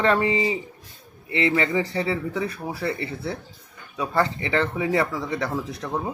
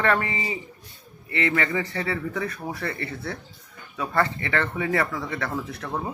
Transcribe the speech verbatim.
আমি এই ম্যাগনেট সাইডের ভিতরেই সমস্যা এসেছে। তো ফার্স্ট এটাকে খুলে নিয়ে আপনাদেরকে দেখানোর চেষ্টা করব।